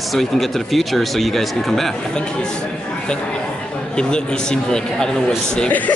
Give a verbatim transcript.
So he can get to the future, so you guys can come back. I think he's. I think he looked. He seemed like I don't know what to say.